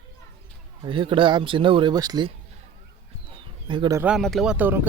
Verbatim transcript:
इकडं आमचे नवरे बसले. इकडं रानातलं वातावरण